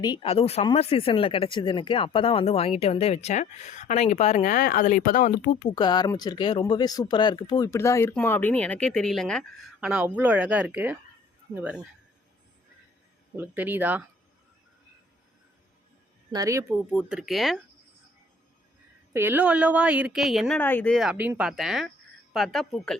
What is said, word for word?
அதுவும் சம்மர் சீசனில் கிடச்சிது எனக்கு. அப்போ தான் வந்து வாங்கிட்டு வந்து வச்சேன். ஆனால் இங்கே பாருங்கள், அதில் இப்போ தான் வந்து பூ பூக்க ஆரம்பிச்சிருக்கு. ரொம்பவே சூப்பராக இருக்குது. பூ இப்படி தான் இருக்குமா அப்படின்னு எனக்கே தெரியலங்க. ஆனால் அவ்வளோ அழகாக இருக்குது. இங்கே பாருங்கள், உங்களுக்கு தெரியுதா? நிறைய பூ பூத்துருக்கு. இப்போ எல்லோ எல்லோவாக இருக்கே, என்னடா இது அப்படின்னு பார்த்தேன். பார்த்தா பூக்கள்.